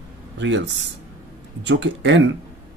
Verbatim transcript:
रियल्स, जो कि एन